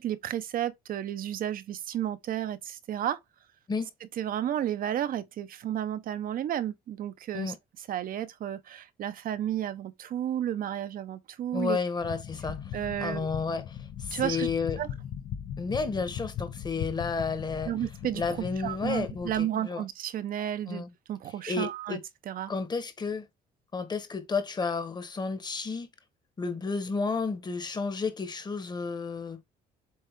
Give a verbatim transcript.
les préceptes, les usages vestimentaires et cetera, Oui. c'était vraiment les valeurs étaient fondamentalement les mêmes. Donc heu, ç Mmh. ça allait être, heu, la famille avant tout, le mariage avant tout, les Ouais, voilà, c'est ça. heu, Avant ouais, tu vois ce que je c'est, veux heu dire? mais bien sûr, c'est donc c'est la la Le respect du prochain, l'avèn ouais, OK, l'amour je vois. inconditionnel de Mmh ton prochain et et et cetera. quand est-ce que quand est-ce que toi, tu as ressenti le besoin de changer quelque chose, heu